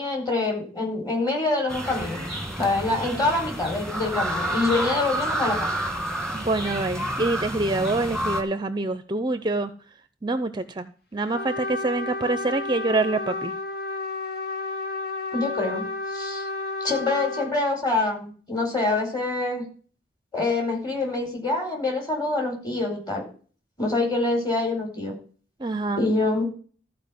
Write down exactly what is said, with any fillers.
entre, en, en medio de los dos caminos, o sea, en, la, en toda la mitad del, del camino, y venía devolviéndome a la casa. Bueno, a ver, y te escribe a vos, le escribe a los amigos tuyos. No, muchacha, nada más falta que se venga a aparecer aquí a llorarle a papi. Yo creo. Siempre, siempre, o sea, no sé, a veces eh, me escribe y me dice que, ah, envíale saludos a los tíos y tal. No sabía qué le decía a ellos los tíos. Ajá. Y yo,